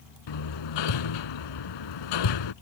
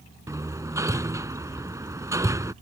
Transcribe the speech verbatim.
(no speech)